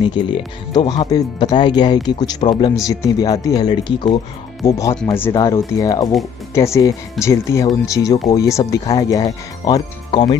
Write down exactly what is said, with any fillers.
के लिए। तो वहाँ पे बताया गया है कि कुछ प्रॉब्लम्स जितनी भी आती है लड़की को वो बहुत मज़ेदार होती है, वो कैसे झेलती है उन चीज़ों को, ये सब दिखाया गया है। और कॉमेडी